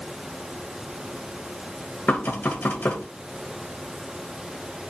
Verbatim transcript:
(no speech)